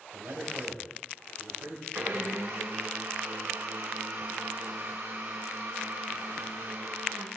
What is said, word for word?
Let it go.